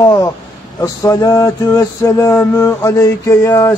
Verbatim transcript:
الصلاة والسلام عليك يا